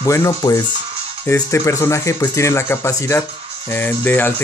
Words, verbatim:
Bueno, pues este personaje pues tiene la capacidad eh, de alterar